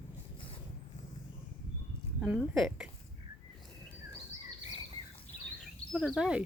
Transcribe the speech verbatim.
And look, what are those?